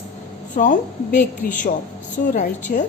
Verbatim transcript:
from bakery shop. So write here